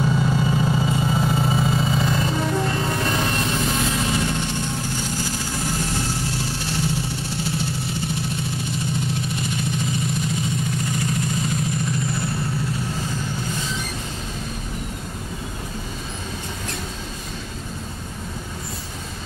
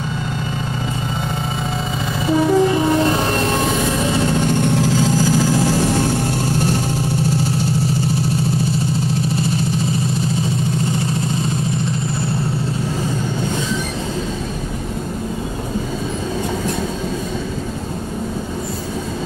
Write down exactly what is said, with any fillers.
(no speech)